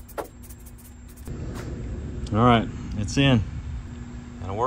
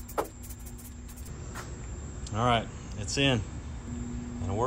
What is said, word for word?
All right, it's in.